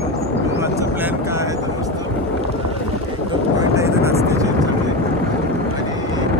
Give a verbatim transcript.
आजचा प्लॅन काय आहे तर मस्त पॉईंट आहे इथं नाश्त्याची आणि